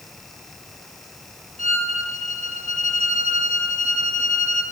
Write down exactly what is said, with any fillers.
(no speech)